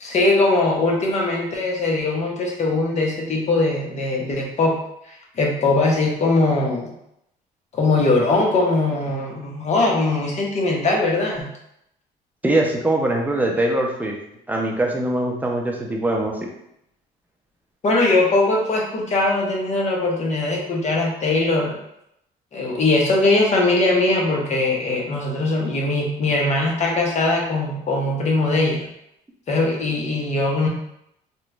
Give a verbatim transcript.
Sí, como últimamente se dio mucho ese boom de ese tipo de, de, de pop, el pop así como, como llorón, como, joda, como muy sentimental, ¿verdad? Sí, así como por ejemplo el de Taylor Swift. A mí casi no me gusta mucho ese tipo de música. Bueno, yo poco he escuchado, no he tenido la oportunidad de escuchar a Taylor, eh, y eso que ella es familia mía, porque eh, nosotros, som- yo, mi, mi hermana está casada con, con un primo de ella. Entonces, y, y yo